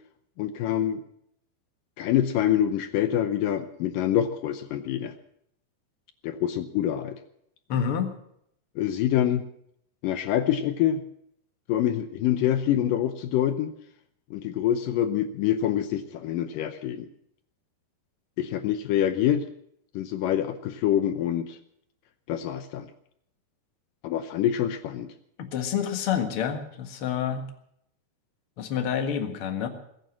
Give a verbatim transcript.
und kam keine zwei Minuten später wieder mit einer noch größeren Biene. Der große Bruder halt. Mhm. Sie dann an der Schreibtischecke so hin und her fliegen, um darauf zu deuten, und die größere mit mir vom Gesicht hin und her fliegen. Ich habe nicht reagiert, sind so beide abgeflogen und das war's dann. Aber fand ich schon spannend. Das ist interessant, ja, das, äh, was man da erleben kann, ne?